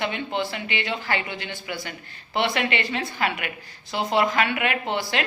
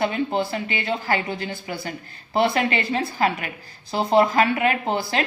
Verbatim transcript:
seven percentage of hydrogen is present. Percentage means one hundred. So for one hundred percent